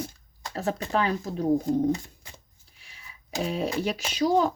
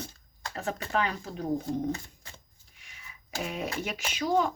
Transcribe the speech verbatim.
запитаємо по-другому. Якщо